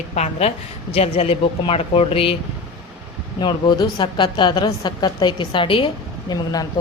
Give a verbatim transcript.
ಅಂದ್ರೆ ಜಲ್ದಿ ಜಲ್ದಿ ಬುಕ್ ಮಾಡಿಕೊಡ್ರಿ. ನೋಡ್ಬೋದು ಸಖತ್ತಾದ್ರೆ ಸಖತ್ತೈತಿ ಸಾಡಿ. ನಿಮಗೆ ನಾನು